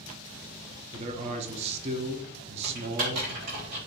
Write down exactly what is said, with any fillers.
Their eyes were still and small,